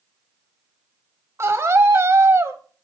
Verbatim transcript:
(no speech)